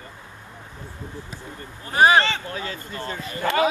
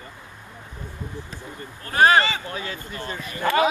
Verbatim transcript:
Oh, jetzt nicht so schnell.